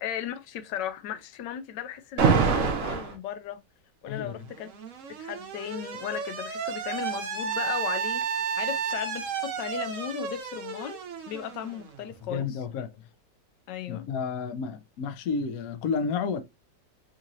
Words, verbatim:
آه، المحشي بصراحة، محشي مامتي ده بحس ان هو مش من بره، ولا لو رحت اكلت في بيت حد تاني ولا كده، بحسه بيتعمل مظبوط بقى وعليه، عارف ساعات بنحط عليه ليمون ودبس رمان، بيبقى طعمه مختلف جامد قوي خالص. فعلا. انت ايوه. ما- محشي آه، كل انواعه ولا؟